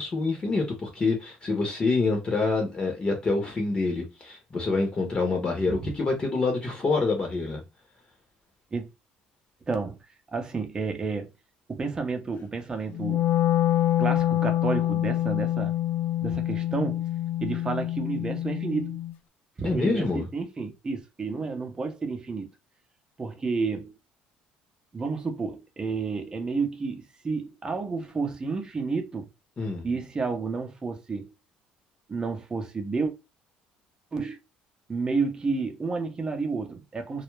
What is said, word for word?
o infinito, porque se você entrar é, e até o fim dele, você vai encontrar uma barreira. O que, que vai ter do lado de fora da barreira? Então, assim, é, é, o pensamento, o pensamento clássico católico dessa, dessa, dessa questão, ele fala que o universo é infinito. É mesmo? Enfim, isso, ele não, é, não pode ser infinito. Porque, vamos supor, é, é meio que se algo fosse infinito, hum. e esse algo não fosse, não fosse Deus, meio que um aniquilaria o outro. É como se